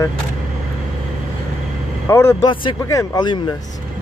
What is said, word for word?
Ha orada bas çek bakayım, alayım biraz.